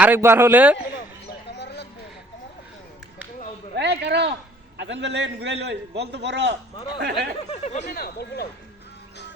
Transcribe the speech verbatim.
আরেকবার হলে এই করো আদন বলেন ঘুরাই লই বল তো বড় বল না বল বল